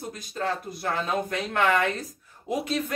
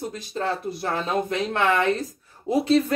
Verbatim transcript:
substrato já não vem mais. O que vem